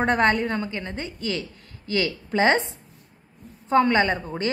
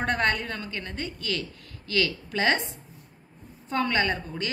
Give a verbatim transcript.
ஓட வேல்யூ நமக்கு என்னது a a plus ஃபார்முலால இருக்கக்கூடிய